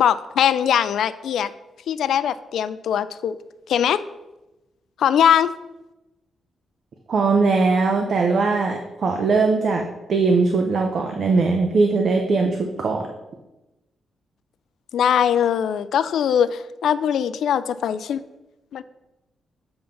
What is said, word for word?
ปอกแผ่นอย่างละเอียดพี่จะได้แบบเตรียมตัวถูกโอเคไหมพร้อมยังพร้อมแล้วแต่ว่าขอเริ่มจากเตรียมชุดเราก่อนได้ไหมพี่จะได้เตรียมชุดก่อนได้เลยก็คือราชบุรีที่เราจะไปใช่ไหมมัน